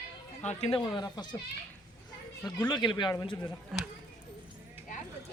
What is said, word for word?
కింద పోదారా ఫస్ట్ గుళ్ళోకి వెళ్ళిపోయాడు మంచిదిరా.